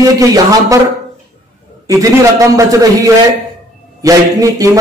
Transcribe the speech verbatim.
कि यहां पर इतनी रकम बच रही है या इतनी कीमत